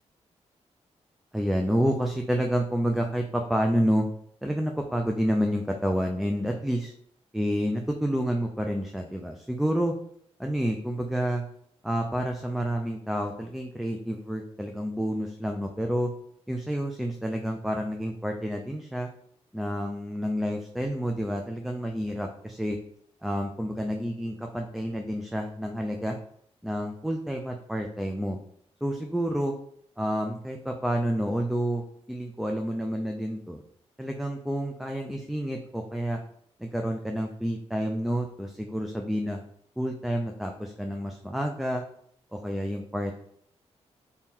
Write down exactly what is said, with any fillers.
Ayan, oo kasi talagang kumbaga kahit papaano 'no, talagang napapagod din naman yung katawan and at least, eh, natutulungan mo pa rin siya, 'di ba? Siguro ano, eh, kumbaga, ah, para sa maraming tao talaga yung creative work talagang bonus lang 'no, pero yung sa'yo since talagang parang naging parte na din siya ng ng lifestyle mo, 'di ba? Talagang mahirap kasi, um, kumbaga nagiging kapantay na din siya ng halaga ng full-time at part-time mo. So siguro Um, kahit papaano 'no, although feeling ko alam mo naman na din 'to, talagang kung kayang isingit o kaya nagkaroon ka ng free time 'no, to siguro sabihin na full-time natapos ka ng mas maaga o kaya yung part